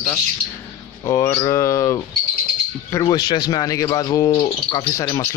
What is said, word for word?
था और फिर वो स्ट्रेस में आने के बाद वो काफ़ी सारे मसलों